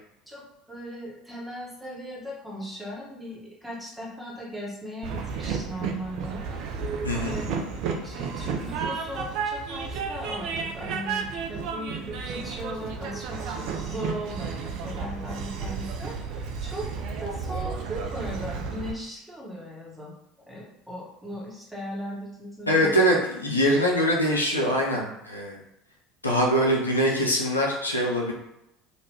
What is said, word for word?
Çok, böyle, temel seviyede konuşuyorum. Birkaç defa da gezmeye gitmiştim Almanya'ya. Eee, şey, Türk nüfusu oldukça fazla orada, hani, dediğim gibi geçiş yolları çok zor olmayan ülkelerden bir tanesi. Çok da soğuk değil bu arada, güneşli oluyor yazın. Eee, onu hiç değerlendirdiniz mi Evet, bilmiyorum. evet, yerine göre değişiyor aynen. Eee, daha böyle güney kesimler şey olabil